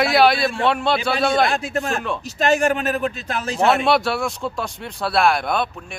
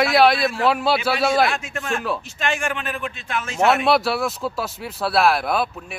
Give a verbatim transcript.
अहिले मोहम्मद जजलाई सुन्नु स्टाइगर भनेर गोटी चाल्दै छ मोहम्मद जजसको तस्बिर सजाएर पुण्य